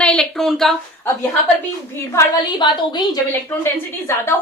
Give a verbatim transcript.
Electron का। अब यहाँ पर भी भीड़ भाड़ वाली बात हो गई, जब इलेक्ट्रॉन डेंसिटी ज्यादा